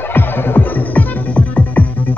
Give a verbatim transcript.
(no speech)